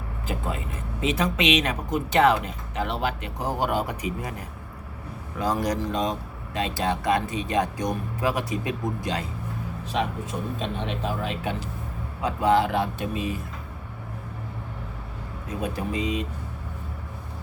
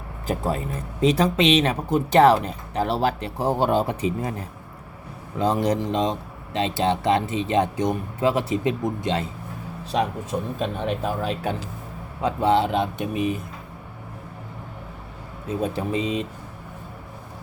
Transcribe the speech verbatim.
จะก่อยเนี่ยปีทั้งปีเนี่ยพระคุณเจ้าเนี่ยแต่ละวัดเนี่ยเขาก็รอกฐินเนี่ยรอเงินรอได้จากการที่ญาติโยมเพราะกฐินเป็นบุญใหญ่สร้างกุศลกันอะไรต่ออะไรกันวัดวาอารามจะมีหรือว่าจะมี